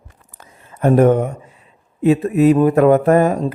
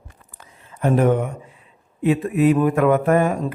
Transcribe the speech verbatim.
and ఈ ఈ movie తర్వాత